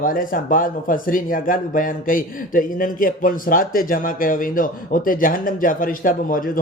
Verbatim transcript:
हवाले सां बाद मुफस्सिरीन या ॻाल्हि बयान कई त इन्हनि खे पुलसरात ते जमा कयो वेंदो, उते जहन्नम जा फ़रिश्ता बि मौजूद